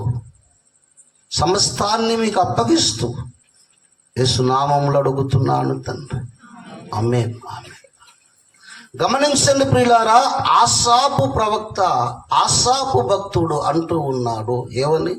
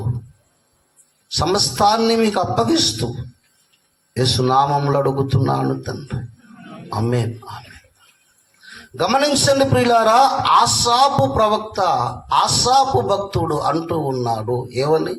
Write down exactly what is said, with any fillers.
సమస్తాన్ని మీకు అప్పగిస్తూ యేసు నామములో అడుగుతున్నాను తండ్రి, ఆమేన్. ఆమేన్. గమనించండి ప్రియులారా, ఆసాపు ప్రవక్త, ఆసాపు భక్తుడు అంటూ ఉన్నాడు ఏమని?